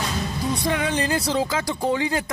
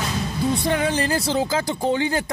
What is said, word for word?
दूसरा रन लेने से रोका तो कोहली ने